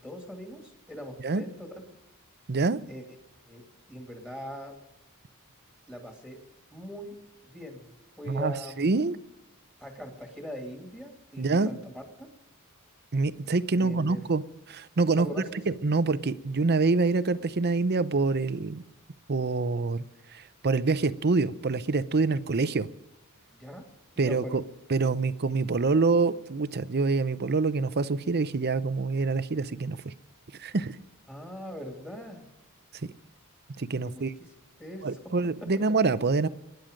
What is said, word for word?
dos amigos, éramos ¿Ya? tres en total. ¿Ya? Eh, eh, y en verdad la pasé muy bien. Fui Ah, a, sí. a Cartagena de India y ¿Ya? Santa Marta. Mi- ¿Sabes que no Eh, conozco? No ¿No conozco Cartagena. conoces? No, porque yo una vez iba a ir a Cartagena de India por el, por, por el viaje de estudio, por la gira de estudio en el colegio. ¿Ya? ¿Qué tal Pero, fue? co- pero mi, con mi pololo, pucha, yo veía a mi pololo que no fue a su gira y dije ya como voy a ir a la gira, así que no fui. Ah, ¿verdad? Sí, así que no ¿Y por qué fui. hiciste Por, eso? por- de enamorada, pues de enamorada.